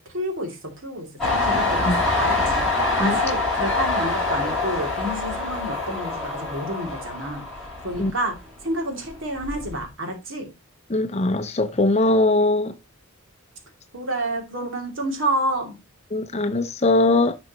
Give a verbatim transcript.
풀고 있어, 풀고 있어. 아직 결단이 난 것도 아니고 변호사 상황이 어떤지 아직 모르는 거잖아. 그러니까 생각은 최대한 하지 마. 알았지? 응, 알았어. 고마워. 그래, 그러면 좀 쉬어. 응, 알았어.